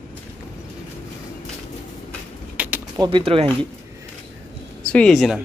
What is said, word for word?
ପବିତ୍ର କାହିଁକି ଶୋଇଯାଇଛି ନା?